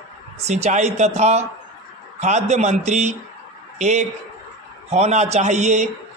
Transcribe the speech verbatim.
सिंचाई तथा खाद्य मंत्री एक होना चाहिए।